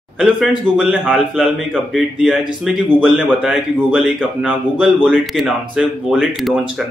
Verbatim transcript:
hello friends, Google ने हाल फिलहाल में एक अपडेट दिया है जिसमें कि गूगल ने बताया कि गूगल एक अपना गूगल वॉलेट के नाम से वॉलेट लॉन्च करने